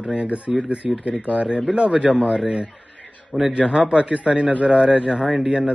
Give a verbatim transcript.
रहे हैं, घसीट घसीट के निकाल रहे हैं, बिला वजह मार रहे हैं। उन्हें जहां पाकिस्तानी नजर आ रहा है, जहां इंडियन